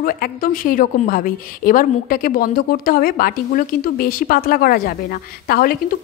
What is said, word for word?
পুরো একদম সেই রকমভাবেই। এবার মুখটাকে বন্ধ করতে হবে, বাটিগুলো কিন্তু বেশি পাতলা করা যাবে না, তাহলে কিন্তু